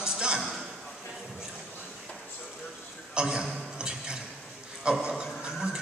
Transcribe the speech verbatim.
It's done. Oh yeah. Okay, got it. Oh, I'm working.